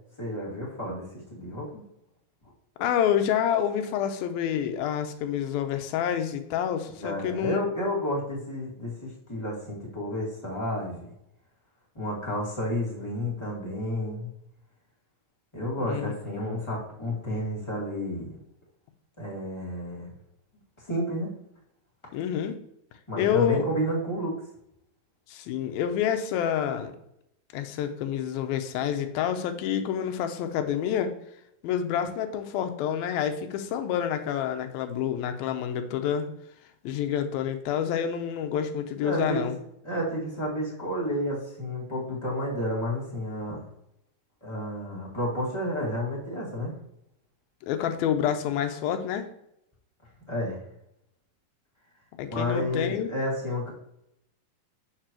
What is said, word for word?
Você já ouviu falar desse tipo de roupa? Ah, eu já ouvi falar sobre as camisas oversize e tal, só que eu É, não. eu, eu gosto desse, desse estilo assim, tipo oversize, uma calça slim também. Eu gosto Hum, assim, um, sap- um tênis ali é, simples, né? uhum. Mas também Eu, combinando com looks. sim, eu vi essa. essa camisa oversize e tal, só que como eu não faço academia, meus braços não é tão fortão, né? Aí fica sambando naquela, naquela blue, naquela manga toda gigantona e tal, aí eu não, não gosto muito de É, usar tem que, não. é, tem que saber escolher assim um pouco do tamanho dela, mas assim, a, a proposta é realmente essa, né? Eu quero ter o braço mais forte, né? É, Aí quem não mas tem, é assim, uma,